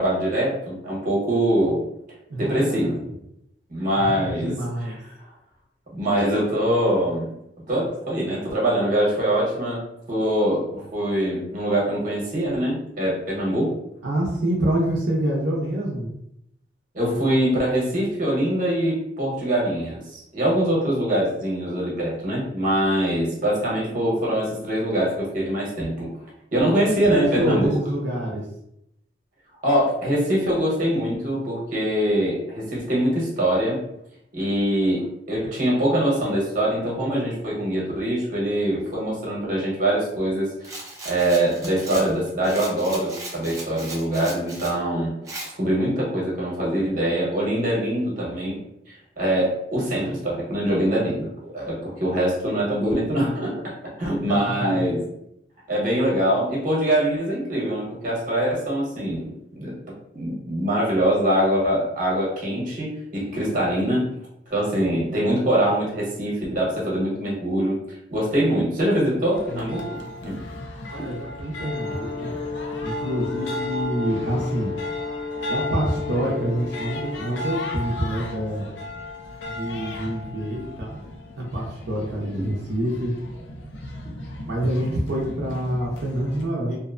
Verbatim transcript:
trabalho direto, é um pouco depressivo. Mas, Demais. mas eu tô, eu tô, tô aí, né? Tô trabalhando. A viagem foi ótima. Fui, fui num lugar que eu não conhecia, né? É Pernambuco. Ah, sim, pra onde você viajou mesmo? Eu fui para Recife, Olinda e Porto de Galinhas. E alguns outros lugarzinhos ali perto, né? Mas basicamente fo- foram esses três lugares que eu fiquei de mais tempo. E eu não E o que que conhecia, você né, achou desses Pernambuco. lugares? Ó, Recife eu gostei muito porque Recife tem muita história e eu tinha pouca noção da história, então como a gente foi com um guia turístico, ele foi mostrando pra gente várias coisas é, da história da cidade. Eu adoro saber a história dos lugares, então descobri muita coisa que eu não fazia ideia. Olinda é lindo também. É, o centro histórico, né, de Olinda é lindo, é, porque o resto não é tão bonito não. Mas é bem legal. E Porto de Galinhas é incrível, né? Porque as praias são assim, maravilhosas, a água, água quente e cristalina. Então, assim, tem muito coral, muito Recife, dá pra você fazer muito mergulho. Gostei muito. Você já visitou Pernambuco? Hum. Olha, já fui em Pernambuco, inclusive, assim, da parte histórica a gente não, não deu tempo, né, de, de ver tá, a parte histórica ali de Recife, mas a gente foi para Fernando de Noronha.